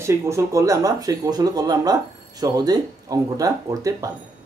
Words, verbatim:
সেই কৌশল করলে আমরা সেই কৌশল করলে আমরা সহজেই অঙ্কটা করতে পারবো।